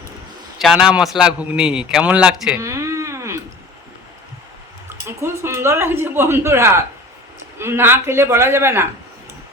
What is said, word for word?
চানা মশলা ঘুগনি কেমন লাগছে? খুব সুন্দর লাগছে বন্ধুরা, না খেলে বলা যাবে না।